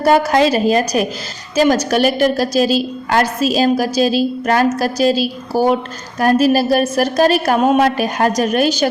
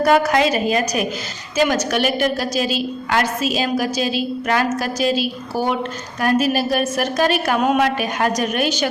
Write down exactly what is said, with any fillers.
ખાઈ રહ્યા છે તેમજ કલેક્ટર કચેરી, આરસીએમ કચેરી, પ્રાંત કચેરી, કોર્ટ, ગાંધીનગર સરકારી કામો માટે હાજર રહી શકે